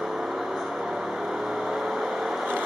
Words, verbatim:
(no speech)